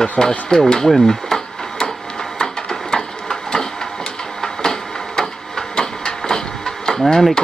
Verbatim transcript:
So I still win. Man,